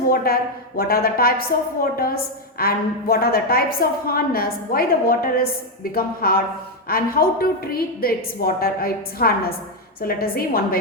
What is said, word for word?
water, what are the types of waters, and what are the types of hardness, why the water is become hard, and how to treat its water, its hardness. So let us see one by